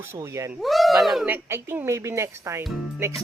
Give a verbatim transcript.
puso yan. Balang, I think maybe next time. Next